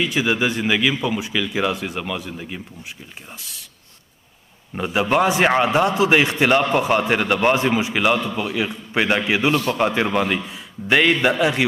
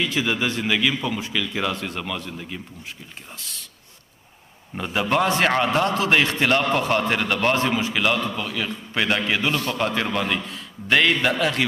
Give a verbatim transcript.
چې د د زندګي په مشکل کې راسي زما زندګي په مشکل کې راسي. نو د بعضې عاداتو د اختلاف په خاطر د بعضې مشکلاتو په پیدا کېدلو په خاطر باندې دی د هغې